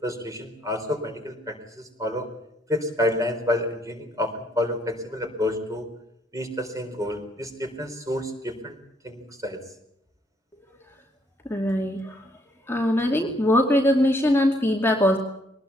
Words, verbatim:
frustration. Also, medical practices follow fixed guidelines while engineering often follow flexible approach to reach the same goal. This difference suits different thinking styles. Right. And I think work recognition and feedback also.